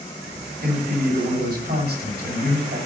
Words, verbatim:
Indeed, all was constant and uniform.